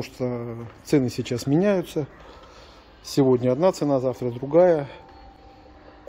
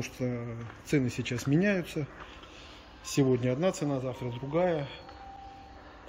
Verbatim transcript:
что цены сейчас меняются. Сегодня одна цена, завтра другая.